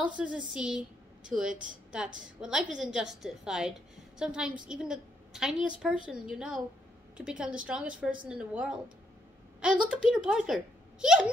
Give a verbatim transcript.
also to see to it that when life is unjustified, sometimes even the tiniest person you know can become the strongest person in the world. And look at Peter Parker. He had